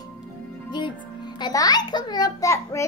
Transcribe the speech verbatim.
Dude, and I covered up that red